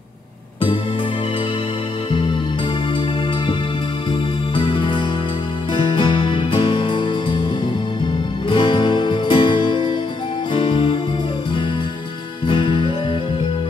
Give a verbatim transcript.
(no speech)